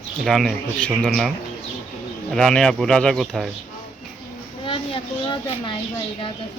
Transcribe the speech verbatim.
রানী, খুব সুন্দর নাম। রানী আপু, রাজা কোথায়? রানী আপু রাজা নাই ভাই, রাজা